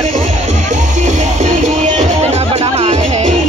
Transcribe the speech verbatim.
बड़ा हार है।